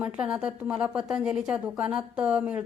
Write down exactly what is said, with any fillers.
म्हटलं ना तर तुम्हाला पतंजलीच्या दुकानात मिळतो.